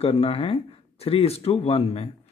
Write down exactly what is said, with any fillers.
करना है three is to one में।